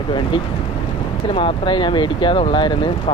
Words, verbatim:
വേണ്ടി ഇതിൽ മാത്രമേ ഞാൻ മേടിക്കാതെ ഉള്ളായിരുന്നു.